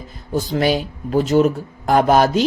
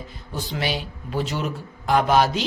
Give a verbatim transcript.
उसमें बुजुर्ग, आबादी